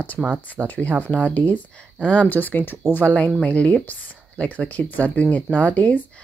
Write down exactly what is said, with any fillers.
mats that we have nowadays. And then I'm just going to overline my lips like the kids are doing it nowadays.